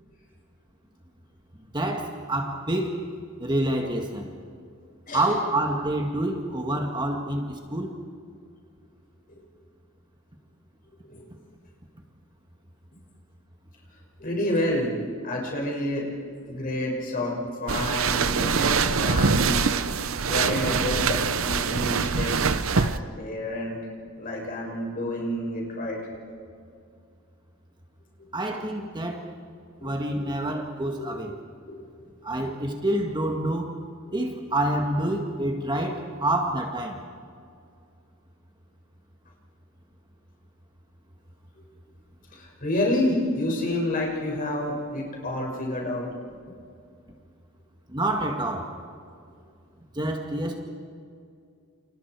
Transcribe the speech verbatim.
That's a big realization. How are they doing overall in school? Pretty well, actually. Grades are fine, and worrying about any mistakes as a parent, like I'm doing it right. I think that worry never goes away. I still don't know if I am doing it right half the time. Really, you seem like you have it all figured out. Not at all. Just yes,